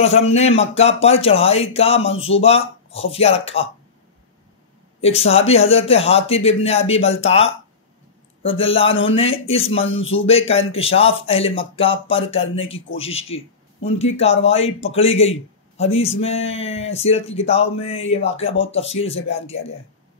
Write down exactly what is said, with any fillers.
ने मक्का पर चढ़ाई का मंसूबा खुफिया रखा। एक सहाबी हजरत हातिब इब्न अबी बलता रज़ियल्लाहु अन्हु ने इस मंसूबे का इंकशाफ अहले मक्का पर करने की कोशिश की। उनकी कार्रवाई पकड़ी गई। हदीस में, सीरत की किताबों में ये वाक़या बहुत तफसील से बयान किया गया है।